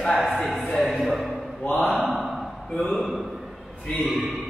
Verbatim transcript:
five, six, seven, go. One, two, three.